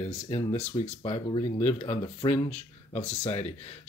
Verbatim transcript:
is in this week's Bible reading lived on the fringe of society.